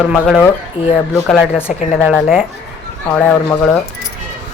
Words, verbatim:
ಅವ್ರ ಮಗಳು ಈ ಬ್ಲೂ ಕಲರ್ ಡ್ರೆಸ್ ಹಾಕೊಂಡಿದ್ದಾಳೆ ಅವಳೆ ಅವ್ರ ಮಗಳು